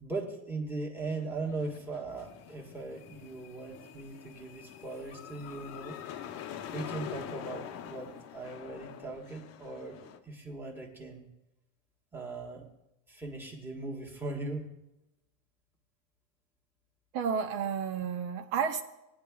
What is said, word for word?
But in the end, I don't know if uh, if uh, you want me to give spoilers to you. You know, we can talk about what I already talked, or if you want, I can uh, finish the movie for you. No, uh, I've